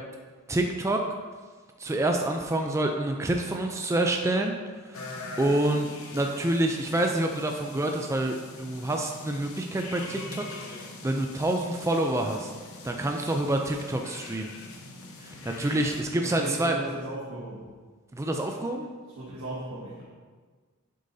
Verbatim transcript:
TikTok zuerst anfangen sollten, Clips von uns zu erstellen. Und natürlich, ich weiß nicht, ob du davon gehört hast, weil du hast eine Möglichkeit bei TikTok, wenn du tausend Follower hast, dann kannst du auch über TikTok streamen. Natürlich, es gibt halt zwei... Wurde das aufgehoben? Das wurde jetzt aufgehoben.